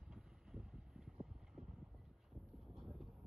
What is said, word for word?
(no speech)